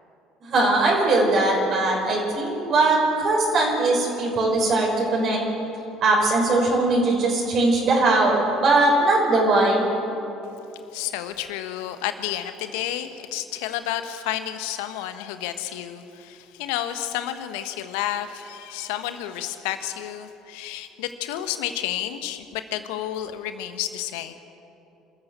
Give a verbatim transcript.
Huh, I feel that, but I think what constant is people desire to connect. Apps and social media just change the how, but not the why. So true. At the end of the day, it's still about finding someone who gets you. You know, someone who makes you laugh, someone who respects you. The tools may change, but the goal remains the same.